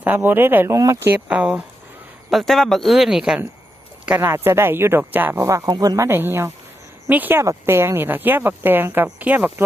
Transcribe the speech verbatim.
ซาโบได้ได้ลงมาเก็บเอาบักแต่ว่าบักอื้อนี่กันขนาดจะได้อยู่ดอกจ่าเพราะว่าของเพิ่นมาได้เหี่ยวมีแค่บักแตงนี่แหละแค่บักแตงกับแค่บัก